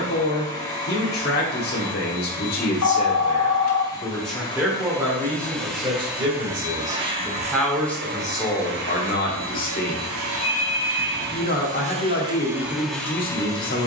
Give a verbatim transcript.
Therefore, he retracted some things which he had said there. The retra- Therefore, by reason of such differences, the powers of the soul are not distinct. You know, I had the idea you could introduce me into some of